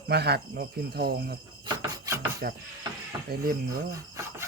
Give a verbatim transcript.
มาหักนกพินทองครับจับไปเล่นเว้ย